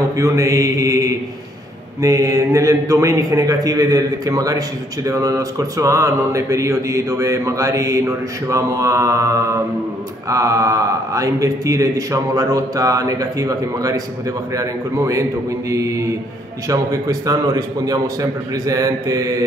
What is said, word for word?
più nei, nei, nelle domeniche negative del, che magari ci succedevano nello scorso anno, nei periodi dove magari non riuscivamo a, a, a invertire, diciamo, la rotta negativa che magari si poteva creare in quel momento. Quindi diciamo che quest'anno rispondiamo sempre presente.